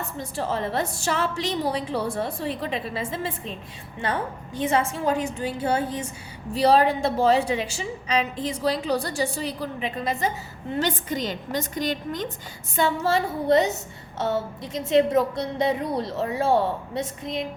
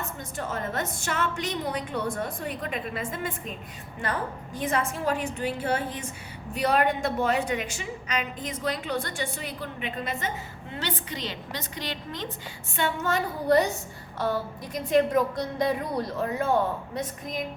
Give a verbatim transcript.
asked Mister Oliver, sharply moving closer so he could recognize the miscreant. Now, he's asking what he's doing here. He's veered in the boy's direction and he's going closer just so he could recognize the miscreant. Miscreant means someone who has, uh, you can say, broken the rule or law. Miscreant